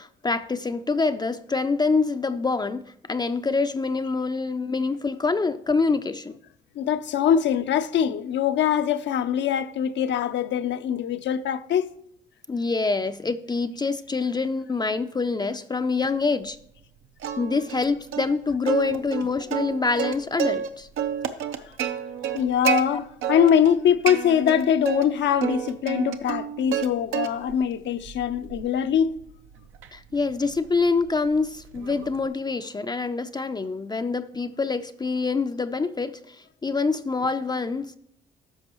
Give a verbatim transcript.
Practicing together strengthens the bond and encourage minimal meaningful con- communication. That sounds interesting. Yoga as a family activity rather than the individual practice. Yes, it teaches children mindfulness from a young age. This helps them to grow into emotionally balanced adults. Yeah, and many people say that they don't have discipline to practice yoga and meditation regularly. Yes, discipline comes with motivation and understanding. When the people experience the benefits, even small ones,